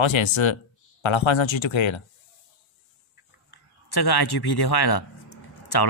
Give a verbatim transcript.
保险丝，把它换上去就可以了。这个 I G P T 坏了，找了。